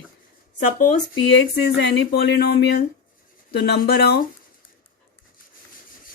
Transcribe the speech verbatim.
Suppose P x is any polynomial, the number of